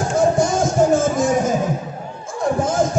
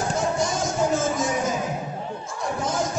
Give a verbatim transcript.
अरबाज का नाम ले रहे हैं, अरबाज